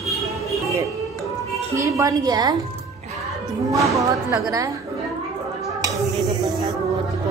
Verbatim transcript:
खीर बन गया है, धुआं बहुत लग रहा है। मेरे प्रसाद बहुत